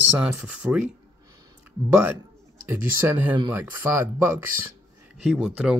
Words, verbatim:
sign for free. But if you send him like five bucks, he will throw